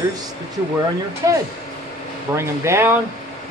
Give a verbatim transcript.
that you wear on your head. Bring them down.